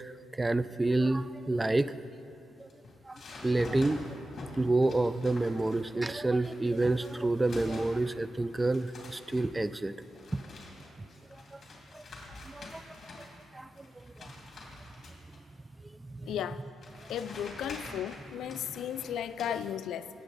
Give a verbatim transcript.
can feel like letting go of the memories itself, even through the memories ethical still exist. Yeah, a broken phone may seem like a useless,